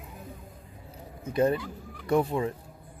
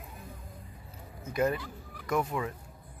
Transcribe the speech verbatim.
You got it? Go for it.